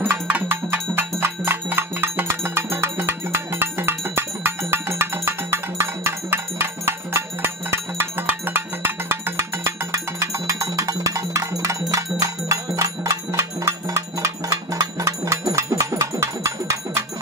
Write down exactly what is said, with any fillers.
(no speech)